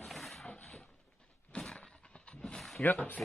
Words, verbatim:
Yep.